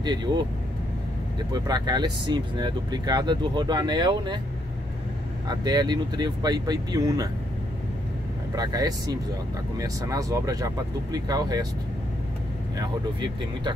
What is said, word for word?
interior. Depois pra cá ela é simples, né? Duplicada do Rodoanel, né? Até ali no trevo para ir para Ibiúna. Aí pra cá é simples, ó. Tá começando as obras já para duplicar o resto. É uma rodovia que tem muita